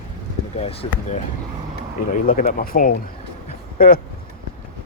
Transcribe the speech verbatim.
And the guy's sitting there, you know, you're looking at my phone.